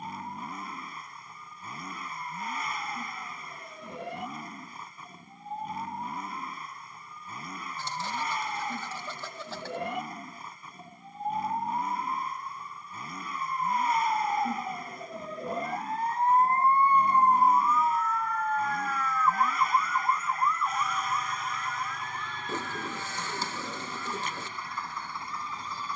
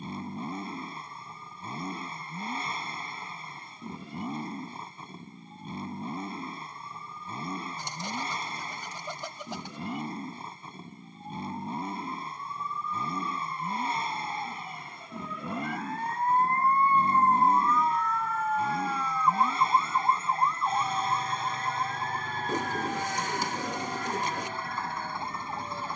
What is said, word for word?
(no speech)